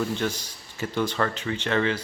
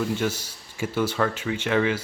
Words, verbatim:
wouldn't just get those hard to reach areas.